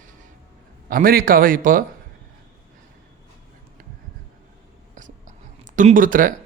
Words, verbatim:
அமெரிக்காவை இப்போ துன்புறுத்துகிற